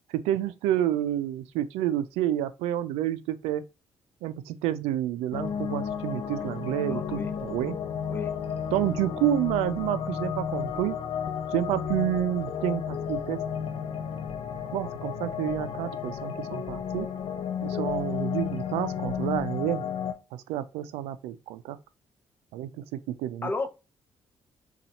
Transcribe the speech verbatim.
C'était juste euh, suivre le dossier et après, on devait juste faire un petit test de, de langue pour voir si tu maîtrises l'anglais et tout. Oui. Oui. Oui. Donc, du coup, il m'a appris, je n'ai pas compris. Je n'ai pas pu bien passer le test. Bon, c'est comme ça qu'il y a quatre personnes qui sont parties. Ils sont venus d'une France contrôlée aérienne. Parce qu'après ça, on a perdu contact avec tous ceux qui étaient venus. Alors,